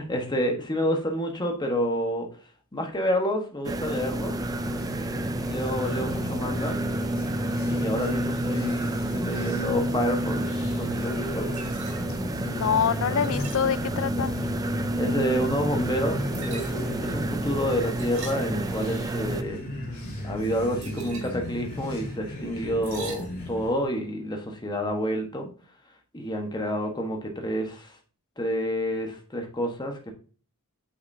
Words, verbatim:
Este, sí me gustan mucho, pero más que verlos, me gusta leerlos. Leo, leo mucho manga y ahora mismo estoy leyendo Fire Force. No, no la he visto. ¿De qué trata? Es de unos bomberos. Es, es un futuro de la Tierra en el cual este, ha habido algo así como un cataclismo y se extinguió todo y la sociedad ha vuelto y han creado como que tres, tres, tres cosas que